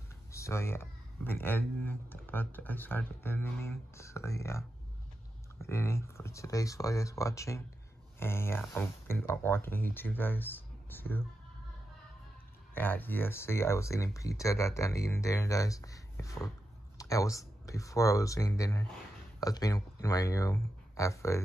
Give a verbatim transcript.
So yeah, been editing it, but I started editing it. So yeah, editing for today. So I was watching, and yeah, I've been watching YouTube guys too. Yeah, yeah. See, I was eating pizza that time, eating dinner, guys. Before I was before I was eating dinner, I was being in my room at first.